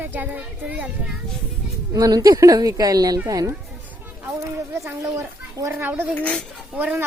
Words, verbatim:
म्हणून तिकडं विकायला नेलं काय ना. आवडून चांगलं वर वरण आवडत वरण